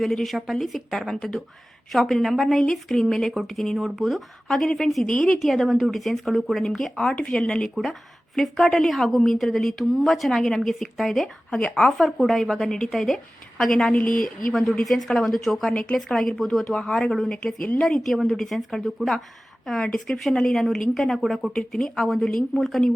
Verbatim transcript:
Jewellery ಶಾಪಲ್ಲಿ ಸಿಗ್ತಾ ಇರುವಂಥದ್ದು. ಶಾಪಿನ ನಂಬರ್ನ ಇಲ್ಲಿ ಸ್ಕ್ರೀನ್ ಮೇಲೆ ಕೊಟ್ಟಿದ್ದೀನಿ, ನೋಡ್ಬೋದು. ಹಾಗೆಯೇ ಫ್ರೆಂಡ್ಸ್, ಇದೇ ರೀತಿಯಾದ ಒಂದು ಡಿಸೈನ್ಸ್ಗಳು ಕೂಡ ನಿಮಗೆ ಆರ್ಟಿಫಿಷಿಯಲ್ನಲ್ಲಿ ಕೂಡ ಫ್ಲಿಪ್ಕಾರ್ಟಲ್ಲಿ ಹಾಗೂ ಮಿಂತ್ರದಲ್ಲಿ ತುಂಬ ಚೆನ್ನಾಗಿ ನಮಗೆ ಸಿಗ್ತಾ ಇದೆ. ಹಾಗೆ ಆಫರ್ ಕೂಡ ಇವಾಗ ನಡೀತಾ ಇದೆ. ಹಾಗೆ ನಾನಿಲ್ಲಿ ಈ ಒಂದು ಡಿಸೈನ್ಸ್ಗಳ ಒಂದು ಚೋಕರ್ ನೆಕ್ಲೆಸ್ಗಳಾಗಿರ್ಬೋದು ಅಥವಾ ಹಾರಗಳು, ನೆಕ್ಲೆಸ್ ಎಲ್ಲ ರೀತಿಯ ಒಂದು ಡಿಸೈನ್ಸ್ಗಳದ್ದು ಕೂಡ ಡಿಸ್ಕ್ರಿಪ್ಷನ್ನಲ್ಲಿ ನಾನು ಲಿಂಕನ್ನು ಕೂಡ ಕೊಟ್ಟಿರ್ತೀನಿ. ಆ ಒಂದು ಲಿಂಕ್ ಮೂಲಕ ನೀವು